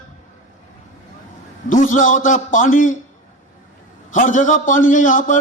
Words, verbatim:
दूसरा होता है पानी, हर जगह पानी है यहाँ पर।